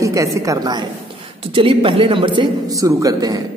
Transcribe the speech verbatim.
कैसे करना है। तो चलिए पहले नंबर से शुरू करते हैं।